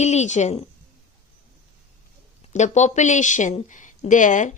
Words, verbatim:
religion. The population there